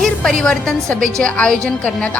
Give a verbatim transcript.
जाहीर परिवर्तन सभेचे आयोजन करण्यात